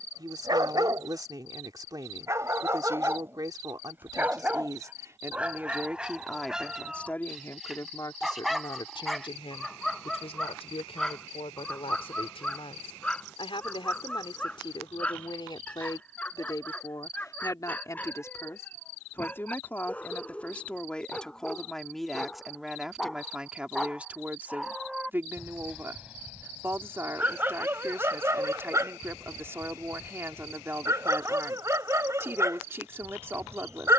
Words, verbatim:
He was smiling, listening, and explaining, with his usual graceful, unpretentious ease, and only a very keen eye bent on studying him could have marked a certain amount of change in him, which was not to be accounted for by the lapse of eighteen months. "I happen to have the money," said Tito, who had been winning at play the day before, and had not emptied his purse. So I threw my cloth in at the first doorway, and took hold of my meat-axe, and ran after my fine cavaliers towards the Vigna Nuova. Baldassare, with dark fierceness and a tightening grip of the soiled worn hands on the velvet-clad arm. Tito, with cheeks and lips all bloodless,